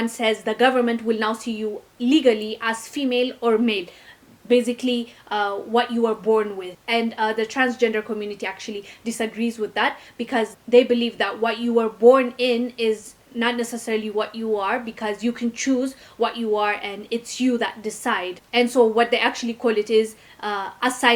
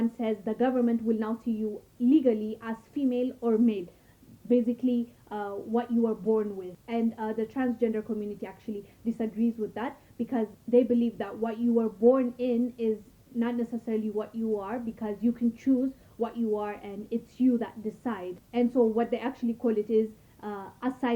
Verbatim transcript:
says the government will now see you legally as female or male, basically uh, what you are born with. And uh, the transgender community actually disagrees with that, because they believe that what you are born in is not necessarily what you are, because you can choose what you are and it's you that decide. And so what they actually call it is uh, a side